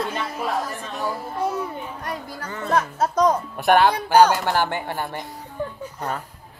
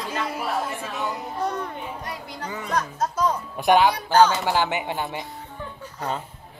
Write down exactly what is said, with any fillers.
Binangkula. Ay, binangkula. Tato. Masarap? Manami, manami, manami. Ha?